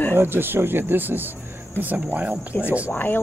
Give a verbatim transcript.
Well, it just shows you this is, this is a wild place. It's a wild